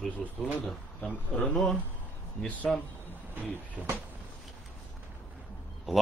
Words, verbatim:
Производство Лада. Там Renault, Nissan и все.